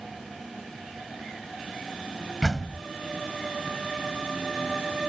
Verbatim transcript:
(no speech)